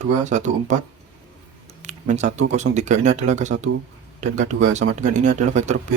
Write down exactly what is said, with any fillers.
dua satu empat min satu nol tiga ini adalah K satu dan K dua, sama dengan ini adalah vektor B